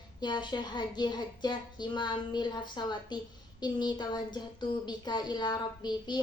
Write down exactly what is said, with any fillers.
Ya syahajih hajjah himamil hafsawati inni tawajjahtu bika ila rabbi fi